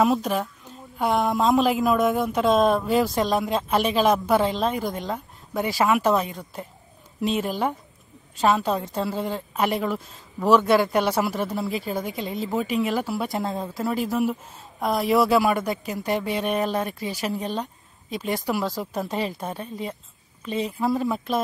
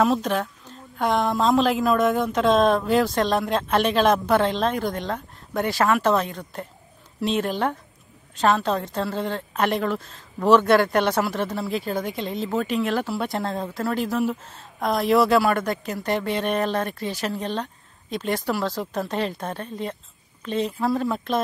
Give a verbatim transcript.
ಸಮುದ್ರ ಮಾಮೂಲಾಗಿ ನೋಡುವಾಗ ಒಂಥರ ವೇವ್ಸ್ ಎಲ್ಲ ಅಂದರೆ ಅಲೆಗಳ ಅಬ್ಬರ ಎಲ್ಲ ಇರೋದಿಲ್ಲ, ಬರೀ ಶಾಂತವಾಗಿರುತ್ತೆ, ನೀರೆಲ್ಲ ಶಾಂತವಾಗಿರುತ್ತೆ. ಅಂದರೆ ಅಲೆಗಳು ಬೋರ್ಗರತ್ತೆಲ್ಲ ಸಮುದ್ರದ್ದು ನಮಗೆ ಕೇಳೋದಕ್ಕೆಲ್ಲ. ಇಲ್ಲಿ ಬೋಟಿಂಗ್ ಎಲ್ಲ ತುಂಬ ಚೆನ್ನಾಗಾಗುತ್ತೆ ನೋಡಿ. ಇದೊಂದು ಯೋಗ ಮಾಡೋದಕ್ಕಿಂತ ಬೇರೆ ಎಲ್ಲ ರಿಕ್ರಿಯೇಷನ್ಗೆಲ್ಲ ಈ ಪ್ಲೇಸ್ ತುಂಬ ಸೂಕ್ತ ಅಂತ ಹೇಳ್ತಾರೆ. ಇಲ್ಲಿ ಪ್ಲೇ ಅಂದರೆ ಮಕ್ಕಳ